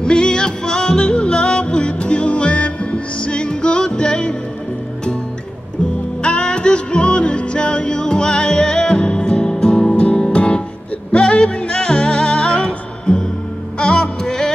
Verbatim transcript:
Me, I fall in love with you every single day. I just wanna tell you I am. That baby now